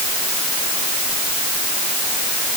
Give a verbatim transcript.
(no speech)